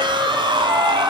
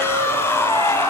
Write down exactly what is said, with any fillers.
(no speech)